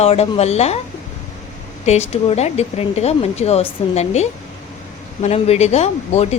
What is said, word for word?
అవడం వల్ల టేస్ట్ కూడా డిఫరెంట్గా మంచిగా వస్తుందండి. మనం విడిగా బోటి